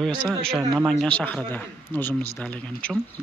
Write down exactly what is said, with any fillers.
Bu esa o'sha Namangan shahrida o'zimizdaligim uchun